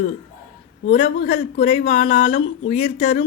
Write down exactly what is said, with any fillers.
உறவுகள் குறைவானாலும் உயிர் தரும்